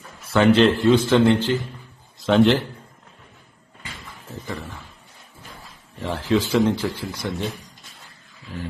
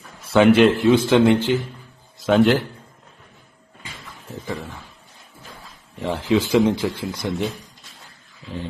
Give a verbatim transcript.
Sanjay Houston నుంచి. సంజయ్ ఎక్కడన్నా Houston నుంచి వచ్చింది సంజయ్.